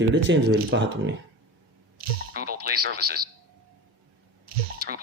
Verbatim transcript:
तिकडे चेंज होईल, पहा तुम्ही.